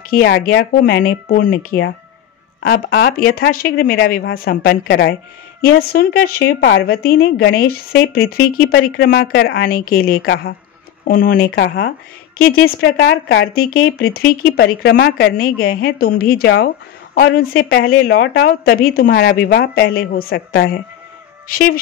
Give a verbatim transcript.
की आज्ञा को मैंने पूर्ण किया। अब आप यथाशीघ्र मेरा विवाह संपन्न कराए। यह सुनकर शिव पार्वती ने गणेश से पृथ्वी की परिक्रमा कर आने के लिए कहा। उन्होंने कहा कि जिस प्रकार कार्तिकेय पृथ्वी की परिक्रमा करने गए हैं, तुम भी जाओ और उनसे पहले लौट आओ, तभी तुम्हारा विवाह पहले हो सकता है। शिव